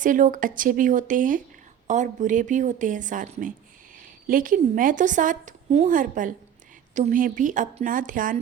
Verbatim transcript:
से लोग अच्छे भी होते हैं और बुरे भी होते हैं साथ में, लेकिन मैं तो साथ हूँ हर पल। तुम्हें भी अपना ध्यान